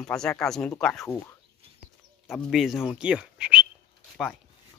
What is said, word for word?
Vamos fazer a casinha do cachorro. Tá bezão aqui, ó. Vai.